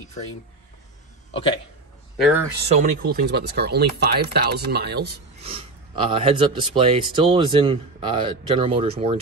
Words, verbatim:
frame. Okay, there are so many cool things about this car. Only five thousand miles. Uh, heads-up display, still is in uh, General Motors warranty.